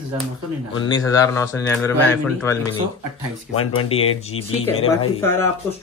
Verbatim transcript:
उन्नीस हजार नौ सौ निन्यानवे में iPhone twelve mini one twenty eight G B मेरे भाई। सारा आपको